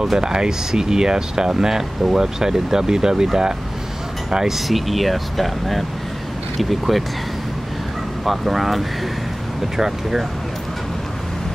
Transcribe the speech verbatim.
At I C E S dot net. The website is w w w dot I C E S dot net. Give you a quick walk around the truck here.